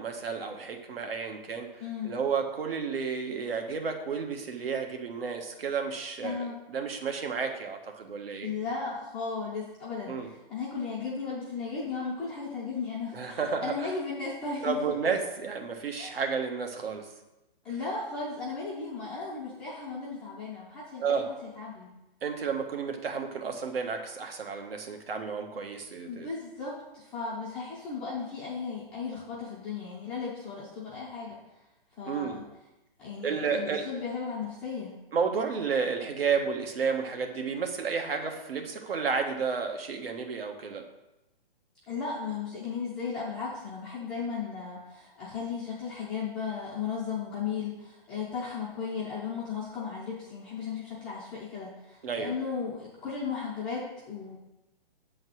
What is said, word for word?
مثل أو حكمة أيًا كان، اللي إمم. هو كُل اللي يعجبك والبس اللي يعجب الناس، كده مش آه. ده مش ماشي معاكِ أعتقد والّا إيه؟ لأ خالص أبدًا، إمم. أنا هاكل اللي يعجبني والبس اللي يعجبني وأعمل كل حاجة تعجبني أنا، أنا مالي بالناس طب طيب؟ والناس يعني ما فيش حاجة للناس خالص؟ لأ خالص، أنا مالي بيهم، أنا اللي مرتاحة وأنا اللي تعبانة، ما حدش هيرتاح وما حدش آه. هيتعب لي. أنتِ لمّا تكوني مرتاحة ممكن أصلًا ده ينعكس أحسن على الناس، إنِّك تتعاملي معاهم كويس ت ت بالضبط، فمش هيحسّوا إن بقى إن في أي أي لخبطة في الدنيا يعني، لا لبس ولا أسلوب ولا أي حاجة، ف إمم. ال يعني الأسلوب ال بيعتمد على النفسية. موضوع ال الحجاب والإسلام والحاجات دي بيمثّل أي حاجة في لبسِك والّا عادي ده شيء جانبي أو كده؟ لأ، ما هو شيء جميل إزاي، لأ بالعكس أنا باحب دايمًا أخلّي شكل الحجاب منظَّم وجميل، آآ طرحة مكوية، الألوان متناسقة مع اللبس، يعني ما باحبش أمشي بشكل عشوائي كده، أيوه. لإنه كل المحجبات و